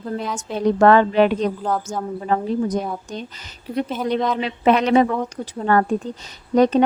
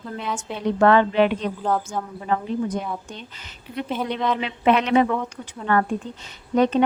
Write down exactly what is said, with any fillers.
तो मैं आज पहली बार ब्रेड के गुलाब जामुन बनाऊंगी। मुझे आते हैं क्योंकि पहली बार मैं पहले मैं बहुत कुछ बनाती थी, लेकिन